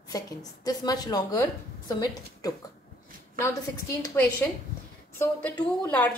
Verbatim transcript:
seconds. This much longer Sumit took. Now the sixteenth question. So the two large